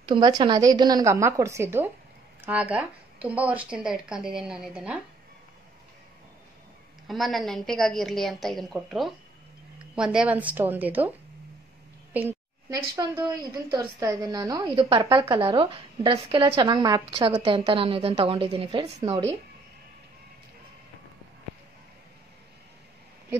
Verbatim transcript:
ತುಂಬ ಚೆನ್ನಾಗಿದೆ. ಇದು ನನಗೆ ಅಮ್ಮ ಕೊಡಿಸಿದ್ದು. ಆಗ ತುಂಬ ವರ್ಷದಿಂದ ಇಟ್ಕೊಂಡಿದ್ದೀನಿ ನಾನು ಇದನ್ನು. ಅಮ್ಮ ನನ್ನ ನೆನಪಿಗಾಗಿ ಇರಲಿ ಅಂತ ಇದನ್ನು ಕೊಟ್ಟರು. ಒಂದೇ ಒಂದು ಸ್ಟೋನ್ದಿದು ಪಿಂಕ್. ನೆಕ್ಸ್ಟ್ ಬಂದು ಇದನ್ನು ತೋರಿಸ್ತಾ ಇದ್ದೀನಿ ನಾನು. ಇದು ಪರ್ಪಲ್ ಕಲರು. ಡ್ರೆಸ್ಗೆಲ್ಲ ಚೆನ್ನಾಗಿ ಮ್ಯಾಚ್ ಆಗುತ್ತೆ ಅಂತ ನಾನು ಇದನ್ನು ತೊಗೊಂಡಿದ್ದೀನಿ ಫ್ರೆಂಡ್ಸ್. ನೋಡಿ,